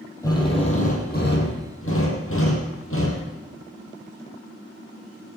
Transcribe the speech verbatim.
(no speech)